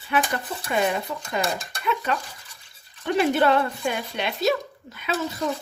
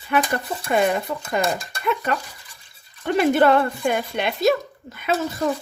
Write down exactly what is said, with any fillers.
هكا فوق فوق هكا قبل ما نديروها في العافيه نحاول نخلط